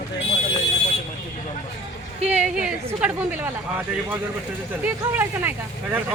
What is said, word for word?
हे हे सुकट बोंबीलवाला ते खवळायचं नाही का?